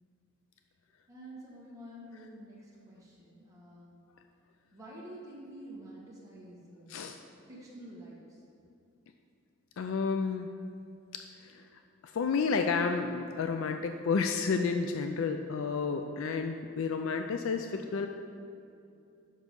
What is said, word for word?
And so moving on to the next question. Uh, why do you think we romanticize uh, fictional lives? Um, for me, like I'm a romantic person in general, uh, and we romanticize fictional